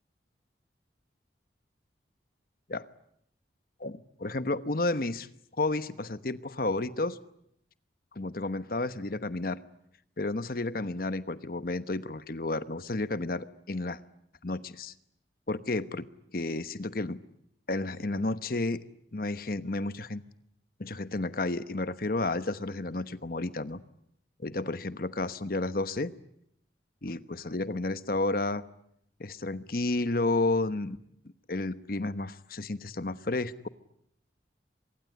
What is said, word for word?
Ya. Por ejemplo, uno de mis hobbies y pasatiempos favoritos, como te comentaba, es salir a caminar, pero no salir a caminar en cualquier momento y por cualquier lugar, me gusta salir a caminar en las noches. ¿Por qué? Porque siento que el- en la, en la noche no hay gente, no hay mucha gente, mucha gente en la calle, y me refiero a altas horas de la noche como ahorita, ¿no? Ahorita, por ejemplo, acá son ya las doce y pues salir a caminar a esta hora es tranquilo, el clima es más, se siente está más fresco.